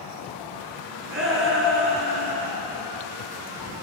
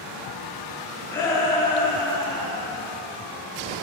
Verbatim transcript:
(no speech)